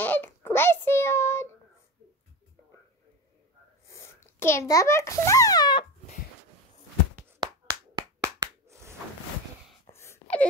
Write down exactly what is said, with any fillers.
and Glaceon. Give them a clap.